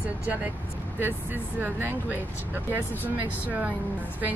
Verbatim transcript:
Dialect. This is a language. Yes, it's a mixture in Spanish.